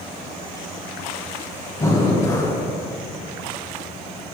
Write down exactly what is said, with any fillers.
(no speech)